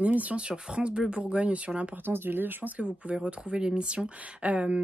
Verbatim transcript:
Une émission sur France Bleu Bourgogne sur l'importance du livre. Je pense que vous pouvez retrouver l'émission. Euh,